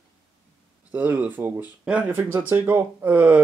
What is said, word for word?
Stadig ud af fokus. Ja, jeg fik den sat til i går. Øh,